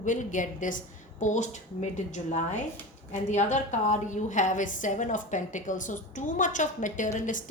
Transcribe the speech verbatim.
will get this post mid-July. And the other card you have is Seven of Pentacles. So too much of materialistic